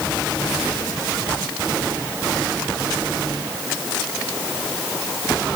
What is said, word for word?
(no speech)